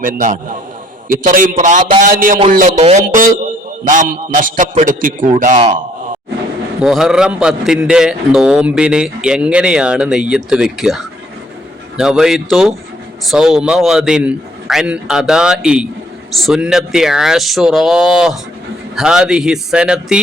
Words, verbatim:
എന്നാണ്. ഇത്രയും പ്രാധാന്യമുള്ള നോമ്പ് നാം നഷ്ടപ്പെടുത്തിക്കൂടാ. മുഹറം പത്തിന്റെ നോമ്പിന് എങ്ങനെയാണ് നെയ്യത്ത് വെക്കുക? നവൈതു സൗമഗദിൻ അൻ അദാഇ സുന്നത്തി ആശുറാ ഹാദിഹി സനത്തി